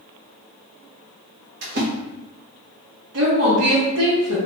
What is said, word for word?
There won't be a thing for